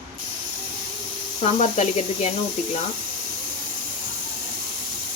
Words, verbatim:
சாம்பார் தாளிக்கிறதுக்கு எண்ணெய் ஊற்றிக்கலாம்.